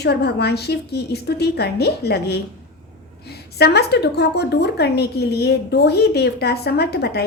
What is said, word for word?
ईश्वर भगवान शिव की स्तुति करने लगे। समस्त दुखों को दूर करने के लिए दो ही देवता समर्थ बताए